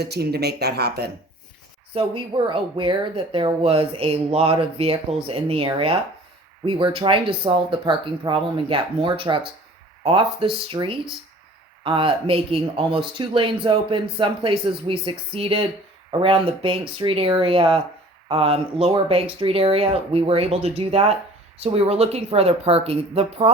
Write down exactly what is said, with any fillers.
the team to make that happen. So we were aware that there was a lot of vehicles in the area. We were trying to solve the parking problem and get more trucks off the street, uh, making almost two lanes open. Some places we succeeded around the Bank Street area, um, lower Bank Street area. We were able to do that. So we were looking for other parking. The problem